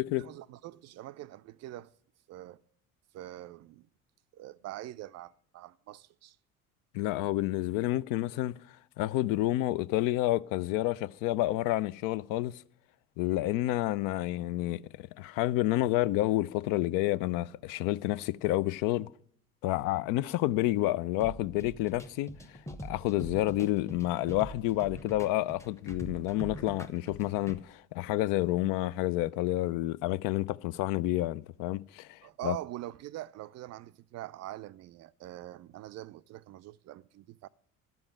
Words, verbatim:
فكرة. ما ما زرتش اماكن قبل كده في في في بعيدا عن عن مصر بس. لا، هو بالنسبة لي ممكن مثلا اخد روما وايطاليا كزيارة شخصية بقى بره عن الشغل خالص، لان انا يعني حابب ان انا اغير جو الفترة اللي جاية. انا شغلت نفسي كتير قوي بالشغل، فنفسي اخد بريك بقى، اللي هو اخد بريك لنفسي، اخد الزيارة دي مع لوحدي، وبعد كده بقى اخد المدام ونطلع نشوف مثلا حاجة زي روما، حاجة زي ايطاليا، الاماكن اللي انت بتنصحني بيها، انت فاهم. اه ولو كده لو كده انا عندي فكره عالميه. آم، انا زي ما قلت لك انا زرت الاماكن دي